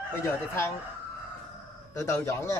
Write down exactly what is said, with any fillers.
Bây giờ thì Phan từ từ dọn nha.